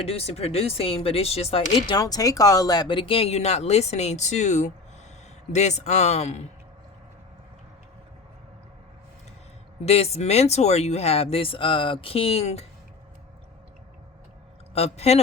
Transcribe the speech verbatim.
producing, producing, but it's just like, it don't take all that. But again, you're not listening to this, um, this mentor you have, this, uh, King of Pentacles.